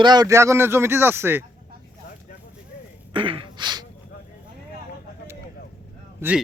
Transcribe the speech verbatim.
ওরা ড্রাগনের জমিতে যাচ্ছে। জি